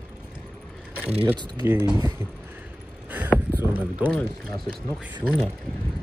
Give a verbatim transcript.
Und jetzt gehe ich zu McDonald's, lasse es noch schöner.